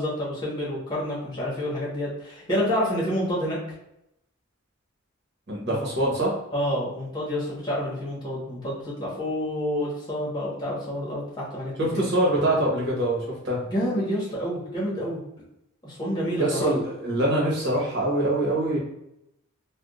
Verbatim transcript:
بالظبط ابو سمبل والكرنك ومش عارف ايه والحاجات ديت. يلا تعرف ان في منطاد هناك؟ ده في اسوان صح؟ اه منطاد يا اسطى، كنتش عارف ان في منطاد. منطاد بتطلع فوق تتصور بقى وبتاع، تصور الارض تحت وحاجات شفت كده. الصور بتاعته قبل كده، اه شفتها. جامد يا اسطى قوي، جامد قوي. اسوان جميله يس، صراحه. اللي انا نفسي اروحها قوي قوي قوي